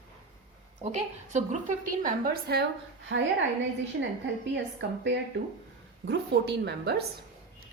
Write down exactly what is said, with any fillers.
Okay, so group fifteen members have higher ionization enthalpy as compared to group fourteen members.